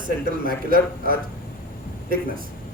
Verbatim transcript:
Central macular thickness.